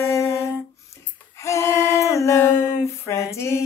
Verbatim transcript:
Hello, Freddie.